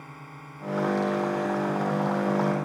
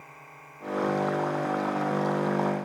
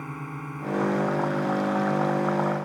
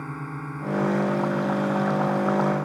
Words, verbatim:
(no speech)